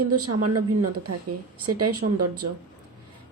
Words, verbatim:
কিন্তু সামান্য ভিন্নতা থাকে, সেটাই সৌন্দর্য।